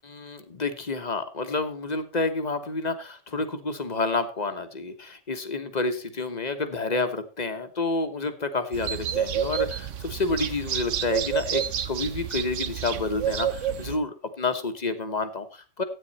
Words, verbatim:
उम, देखिए हाँ, मतलब मुझे लगता है कि वहाँ पे भी ना थोड़े खुद को सँभालना आपको आना चाहिए। इस इन परिस्थितियों में अगर धैर्य आप रखते हैं, तो मुझे लगता है काफ़ी आगे तक जाएँगे और सबसे बड़ी चीज़ मुझे लगता है कि ना एक कभी भी करियर की दिशा आप बदलते हैं ना, ज़रूर अपना सोचिए मैं मानता हूँ, पर